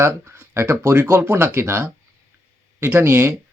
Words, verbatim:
একটা পরিকল্পনা কিনা এটা নিয়ে